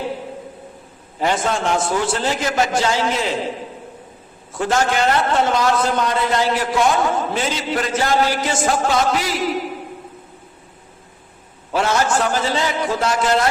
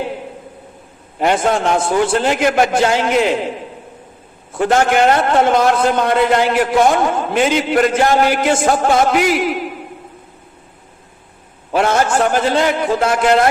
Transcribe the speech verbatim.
ऐसा ना सोच लें कि बच जाएंगे। खुदा कह रहा तलवार से मारे जाएंगे कौन? मेरी प्रजा में के सब पापी। और आज समझ लें खुदा कह रहा है